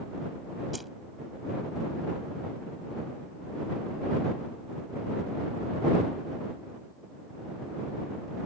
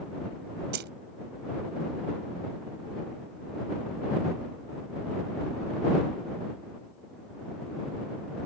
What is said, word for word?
(no speech)